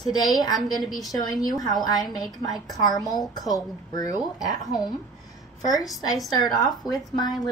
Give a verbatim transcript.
Today I'm going to be showing you how I make my caramel cold brew at home. First, I start off with my little